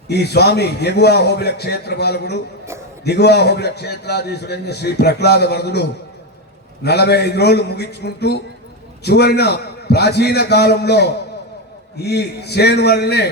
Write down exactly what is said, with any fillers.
ఈ స్వామి ఎగువ హోబిల క్షేత్ర పాలకుడు దిగువ హోబిల క్షేత్రాధీశుడైన శ్రీ ప్రహ్లాద వరదుడు నలభై ఐదు రోజులు ముగించుకుంటూ చివరిన ప్రాచీన కాలంలో ఈ సేను వల్లనే